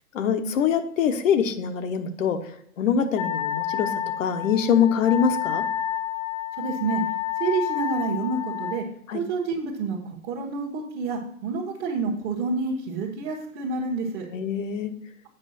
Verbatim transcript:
あ、そうやって整理しながら読むと、物語の面白さとか印象も変わりますか？そうですね。整理しながら読むことで、はい。登場人物の心の動きや物語の構造に気づきやすくなるんです。へえ。